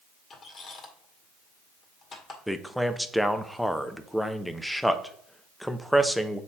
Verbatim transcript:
They clamped down hard, grinding shut, compressing